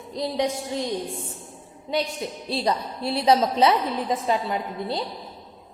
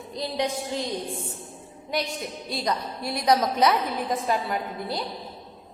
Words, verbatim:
Industries. Next ಈಗ ಇಲ್ಲಿಂದ ಮಕ್ಕಳ ಇಲ್ಲಿಂದ ಸ್ಟಾರ್ಟ್ ಮಾಡ್ತಿದ್ದೀನಿ.